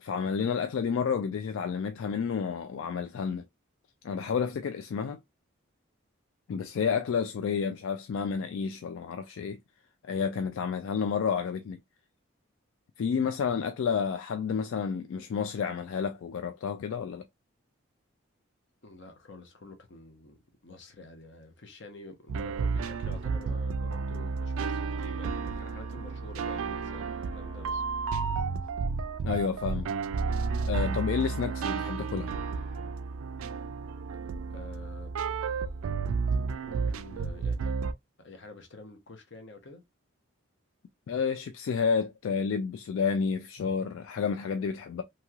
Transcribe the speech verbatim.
فعمل لنا الاكله دي مره وجدتي اتعلمتها منه وعملتها لنا. انا بحاول افتكر اسمها، بس هي اكله سوريه، مش عارف اسمها مناقيش ولا معرفش ايه. هي كانت عملتها لنا مره وعجبتني. في مثلا اكله حد مثلا مش مصري عملها لك وجربتها كده ولا لا؟ لا خالص، كله كان مصري عادي، ما مفيش يعني مفيش أكل يعتبر ما جربته مش مصري تقريبا، غير الحاجات المشهورة بقى البيتزا الكلام ده بس. ايوه فاهم. آه طب ايه السناكس اللي بتحب تاكلها؟ آه ممكن آه، يعني أي حاجة بشتريها من الكشك يعني أو كده. آه شيبسيهات، آه لب سوداني، فشار، حاجه من الحاجات دي بتحبها؟